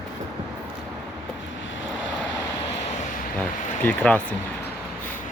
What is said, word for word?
Так, такий красень.